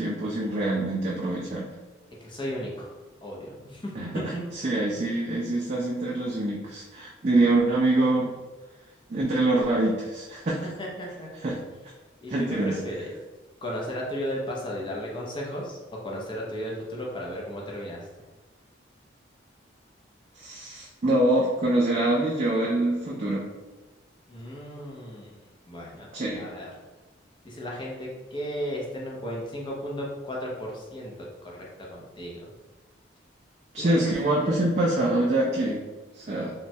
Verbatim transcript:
es posible realmente aprovechar. Es que soy único, obvio. Sí, ahí sí, ahí sí estás entre los únicos. Diría un amigo, entre los raritos. ¿Y tú qué Entiendes. prefieres? ¿Conocer a tu yo del pasado y darle consejos? ¿O conocer a tu yo del futuro para ver cómo terminaste? No, conocer a mi yo del futuro. Mm, bueno, a Sí. ver. Dice la gente que está en un cuarenta y cinco punto cuatro por ciento correcto contigo. Sí, es que igual pues el pasado ya que, o sea,